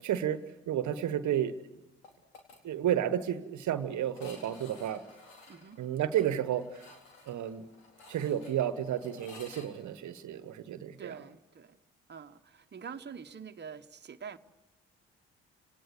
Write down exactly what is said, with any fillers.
确实，如果它确实对呃未来的技项目也有很有帮助的话，嗯哼。嗯，那这个时候，嗯，确实有必要对它进行一些系统性的学习，我是觉得是这样。对对，嗯，你刚刚说你是那个写代